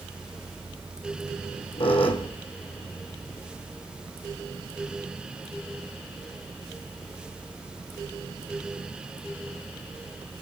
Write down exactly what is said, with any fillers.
(no speech)